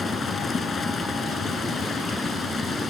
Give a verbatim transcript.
(no speech)